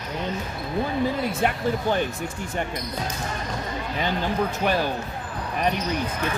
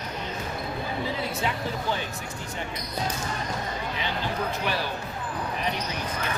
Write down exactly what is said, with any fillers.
And one minute exactly to play, sixty seconds. And number twelve, Addie Reese gets